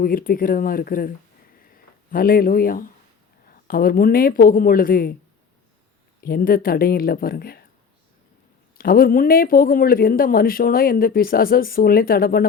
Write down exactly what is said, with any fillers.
உயிர்ப்பிக்கிறதுமா இருக்கிறது. ஹல்லேலூயா. அவர் முன்னே போகும் பொழுது எந்த தடையும் இல்லை பாருங்கள். அவர் முன்னே போகும் பொழுது எந்த மனுஷனோ எந்த பிசாசோ சூழ்நிலை தடை பண்ண